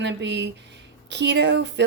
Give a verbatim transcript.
Going to be keto